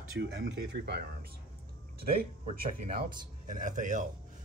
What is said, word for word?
to M K three Firearms. Today we're checking out an F A L.